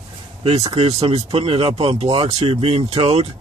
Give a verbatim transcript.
Basically, if somebody's putting it up on blocks or you're being towed,